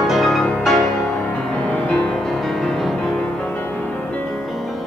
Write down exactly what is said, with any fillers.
(no speech)